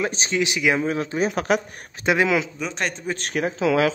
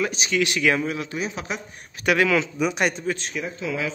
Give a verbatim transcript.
Ichki eshigi ham o'rnatilgan, faqat bitta remontni qaytib o'tish kerak.